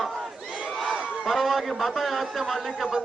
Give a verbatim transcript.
ಪರವಾಗಿ ಮತಯಾಚನೆ ಮಾಡಲಿಕ್ಕೆ